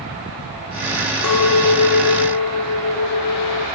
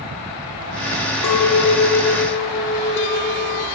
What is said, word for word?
(no speech)